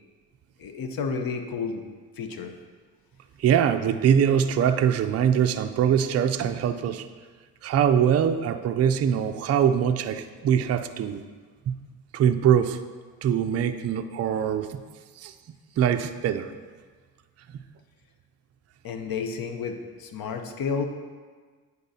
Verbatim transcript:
It's a really cool feature. Yeah, with videos, trackers, reminders, and progress charts can help us how well are progressing or how much I, we have to to improve to make our life better. And they sing with smart scale.